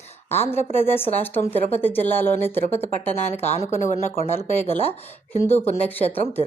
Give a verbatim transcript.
ఆంధ్రప్రదేశ్ రాష్ట్రం తిరుపతి జిల్లాలోని తిరుపతి పట్టణానికి ఆనుకుని ఉన్న కొండలపై గల హిందూ పుణ్యక్షేత్రం